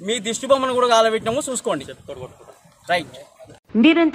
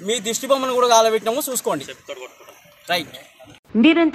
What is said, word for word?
మీ దిష్టి బొమ్మను కూడా కాలబెట్టినాము చూసుకోండి రైట్.